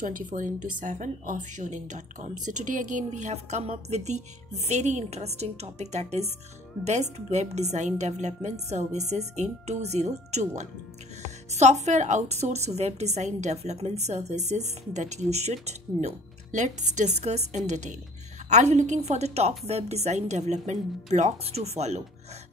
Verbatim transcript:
twenty-four into seven offshoring dot com. So today again we have come up with the very interesting topic, that is best web design development services in two thousand twenty-one. Software outsource web design development services that you should know. Let's discuss in detail. Are you looking for the top web design development blogs to follow?